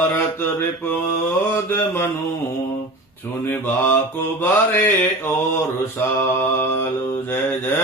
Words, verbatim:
भरत रिपुद मनु सुनिबा को बारे और साल। जय जय।